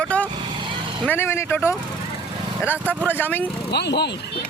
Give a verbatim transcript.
টোটো many many টোটো রাস্তা পুরো jamming ভং ভং